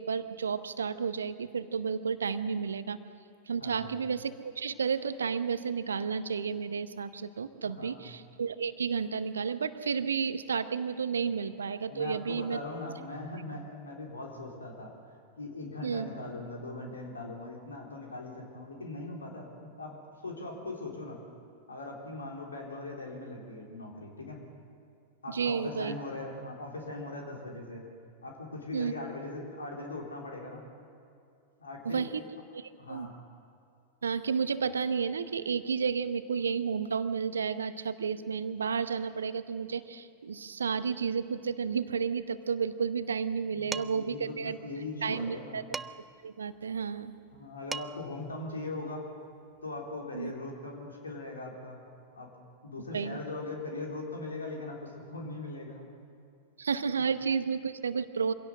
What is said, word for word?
बार job start हो जाएगी फिर तो बिल्कुल टाइम नहीं मिलेगा। हम चाह के भी हाँ वैसे कोशिश करें तो टाइम वैसे निकालना चाहिए मेरे हिसाब से, तो तब भी हाँ। थोड़ा एक ही घंटा निकाले, बट फिर भी स्टार्टिंग में तो नहीं मिल पाएगा, तो मैं ये आपको भी मैं बता रहा हूँ थोड़ा ना, सा मैं ना मैं भी मैं भी बहुत सोचता था कि एक घंटा हम्म। निकालूंगा, दो घंटे निकालूंगा, इतना तो निकाल ही सकता हूँ, लेकिन नहीं हो पाता। आप सोचो, आप खुद सोचो ना, अगर आपकी मान लो बैंगलोर या दिल्ली में लग गई है नौकरी, ठीक है, जी। आपका ऑफिस टाइम वही। हो रहा है, हाँ ऑफिस टाइम हो रहा है दस बजे से, आपको कुछ भी हम्म। करके आठ बजे से आठ बजे तो उठना पड़ेगा ना। आठ से वही तो वही तो। हाँ हाँ, कि मुझे पता नहीं है ना कि एक ही जगह मेरे को यही होम टाउन मिल जाएगा, अच्छा प्लेसमेंट, बाहर जाना पड़ेगा तो मुझे सारी चीजें खुद से करनी पड़ेंगी, तब तो बिल्कुल भी टाइम नहीं मिलेगा, वो भी यही तो करते बस करते यही इशू टाइम आता है। मिलता है तो सही बात है। हाँ। हाँ, अगर आपको होम टाउन चाहिए होगा तो आपको हम्म। करियर ग्रोथ का मुश्किल रहेगा आपका। आप दूसरे वही। शहर जाओगे, करियर ग्रोथ तो मिलेगा लेकिन आपको सुकून नहीं मिलेगा। हर चीज में कुछ ना कुछ प्रो